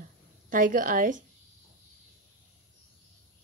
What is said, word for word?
tiger eyes.